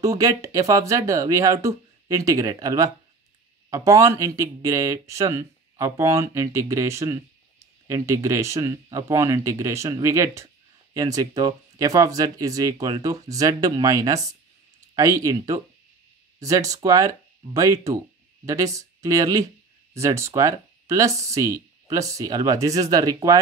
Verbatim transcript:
to get f of z, uh, we have to integrate, alva. Upon integration, upon integration, integration, upon integration, we get n sikto f of z is equal to z minus I into z square by two. That is clearly z square plus c plus c, alva. This is the required